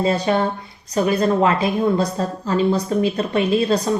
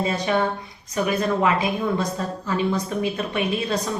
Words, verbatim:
अशा सगळेजण वाट्या घेऊन बसतात आणि मस्त मी तर पहिली रसम